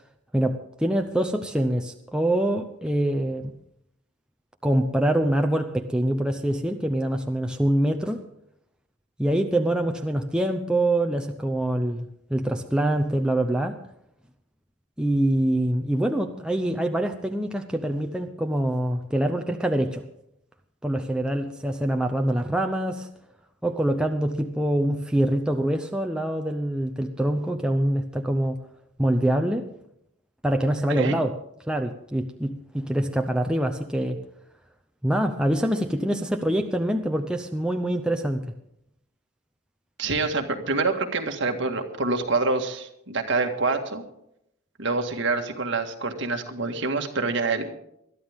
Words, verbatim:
Mira, tienes dos opciones. O eh, comprar un árbol pequeño, por así decir, que mida más o menos un metro. Y ahí demora mucho menos tiempo, le haces como el, el trasplante, bla, bla, bla. Y, y bueno, hay, hay varias técnicas que permiten como que el árbol crezca derecho. Por lo general se hacen amarrando las ramas o colocando tipo un fierrito grueso al lado del, del tronco que aún está como moldeable para que no se Ok. vaya a un lado, claro, y, y, y crezca para arriba. Así que nada, avísame si es que tienes ese proyecto en mente porque es muy, muy interesante. Sí, o sea, pr- primero creo que empezaré por, lo- por los cuadros de acá del cuarto. Luego seguiré así con las cortinas como dijimos, pero ya el,